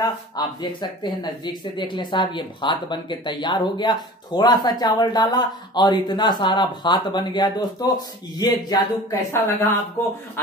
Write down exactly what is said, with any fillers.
आप देख सकते हैं, नजदीक से देख लें साहब, ये भात बन के तैयार हो गया। थोड़ा सा चावल डाला और इतना सारा भात बन गया। दोस्तों ये जादू कैसा लगा आपको?